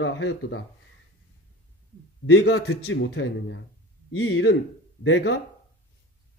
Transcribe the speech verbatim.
하였도다. 네가 듣지 못하였느냐. 이 일은 내가